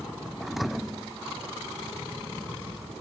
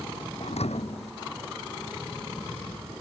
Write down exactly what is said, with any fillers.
(no speech)